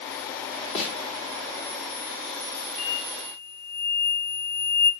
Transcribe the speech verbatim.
(no speech)